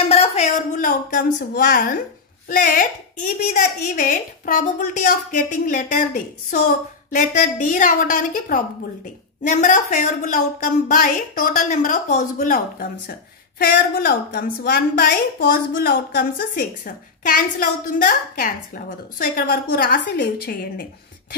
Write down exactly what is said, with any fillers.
Number of favorable outcomes one. Let E be the event, probability of getting letter D. So letter D రావడానికి probability. Number of favorable outcome by total number of possible outcomes. Favorable outcomes one by possible outcomes six. Cancel అవుతుందా? Cancel అవ్వదు. So ఇక్కడ వరకు రాసి leave చేయండి.